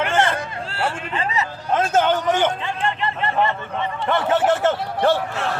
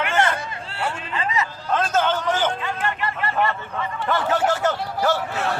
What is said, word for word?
ਚੱਲ ਚੱਲ ਚੱਲ ਚੱਲ